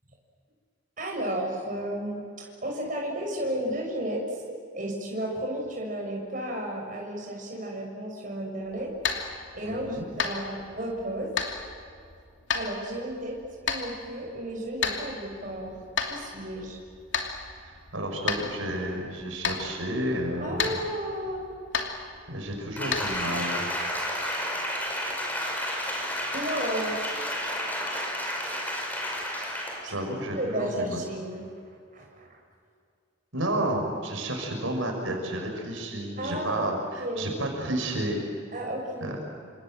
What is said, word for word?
Alors, euh, on s'est arrêté sur une devinette et tu m'as promis que tu n'allais pas aller chercher la réponse sur Internet et donc je te la repose. Alors, j'ai une tête, une queue, mais je n'ai pas de corps. Qui suis-je? Alors, je t'avoue que j'ai j'ai cherché, euh, Ah! et j'ai toujours pas de mal. Non, J'avoue que tu j'ai peux pas toujours du mal. chercher. Non, j'ai cherché dans ma tête, j'ai réfléchi, j'ai pas, Ah, j'ai ok. pas triché. Ah, ok. Euh,